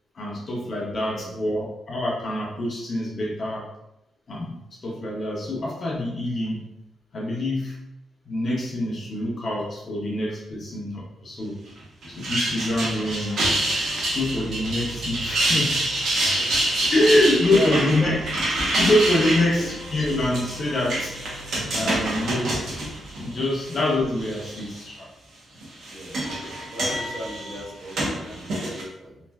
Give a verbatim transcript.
and stuff like that, or how I can approach things better and stuff like that. So after the healing, I believe the next thing is to look out for the next person also. So this is ground running. Go for the next go for the next go for the next few and say that um, just, just that's what we are seeing.